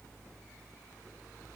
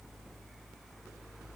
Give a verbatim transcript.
(no speech)